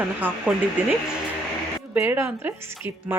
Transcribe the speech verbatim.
ನಾನು ಹಾಕ್ಕೊಂಡಿದ್ದೀನಿ. ನೀವು ಬೇಡ ಅಂದರೆ ಸ್ಕಿಪ್ ಮಾಡಿ.